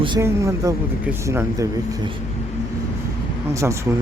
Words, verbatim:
고생한다고 느껴지진 않는데 왜 이렇게 항상 좋은